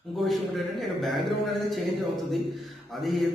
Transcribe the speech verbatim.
ఇంకో విషయం ఏంటంటే ఇక్కడ బ్యాక్గ్రౌండ్ అనేది చేంజ్ అవుతుంది. అది